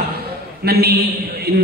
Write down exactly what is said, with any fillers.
nani